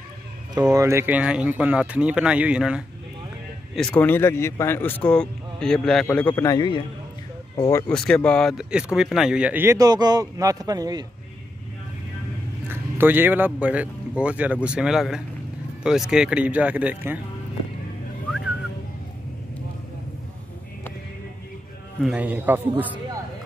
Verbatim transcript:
तो लेकिन इनको नथ नहीं पहनाई हुई इन्होंने, इसको नहीं लगी, उसको ये ब्लैक वाले को पहनाई हुई है और उसके बाद इसको भी पहनाई हुई है, ये दो को नथ पहनी हुई है। तो ये वाला बड़े बहुत ज़्यादा गुस्से में लग रहा है, तो इसके करीब जाके देखते हैं। नहीं, काफ़ी गुस्से